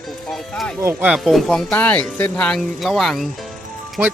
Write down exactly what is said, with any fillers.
โป่งคลองใต้โป่งเอ่อโป่งคลองใต้เส้นทางระหว่าง